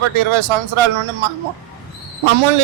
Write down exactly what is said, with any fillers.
ఇరవై సంవత్సరాల నుండి మమ్మల్ని